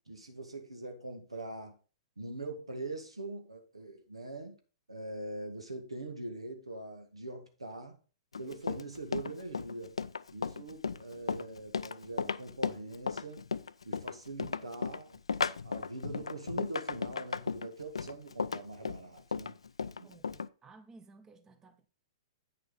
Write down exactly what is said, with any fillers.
que se você quiser comprar no meu preço, né, é, você tem o direito a, de optar pelo fornecedor de energia. Isso é, pode gerar concorrência e facilitar a vida do consumidor final, né? Ele vai ter a opção de comprar mais barato. Né? A visão que a startup